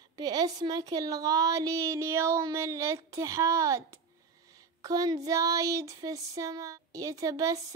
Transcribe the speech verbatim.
باسمك الغالي ليوم الاتحاد، كن زايد في السماء يتبسم